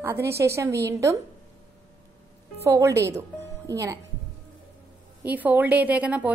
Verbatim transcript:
അതിനുശേഷം വീണ്ടും ഫോൾഡ് ചെയ്തു. ഇങ്ങനെ ഈ ഫോൾഡ് ചെയ്തേക്കുന്ന